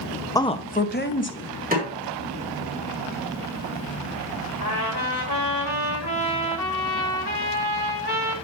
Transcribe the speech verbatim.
Ah, for Pansy.